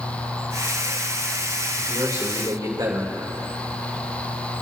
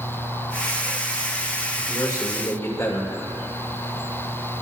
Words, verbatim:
No significa quitar nada.